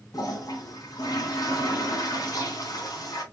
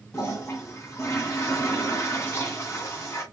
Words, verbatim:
(no speech)